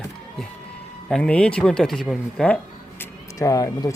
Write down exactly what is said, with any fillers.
예. 양내이 집어넣을 때 어떻게 집어넣습니까? 자, 먼저